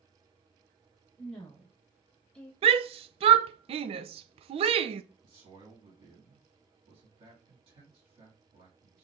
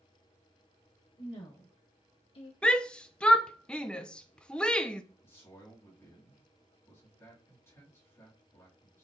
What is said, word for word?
No. A... Mister Penis, please! The soil within was of that intense fat blackness